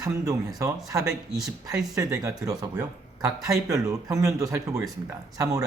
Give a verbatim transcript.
삼 동에서 사백이십팔 세대가 들어서고요. 각 타입별로 평면도 살펴보겠습니다. 삼 호라